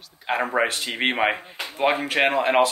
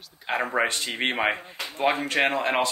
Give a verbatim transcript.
Adam Bryce T V, my vlogging channel, and also